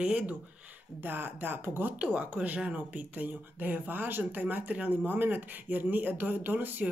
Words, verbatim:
redu, da, da pogotovo ako je žena u pitanju, da je važan taj materijalni moment jer donosi joj